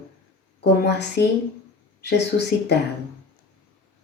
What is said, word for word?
como así resucitado.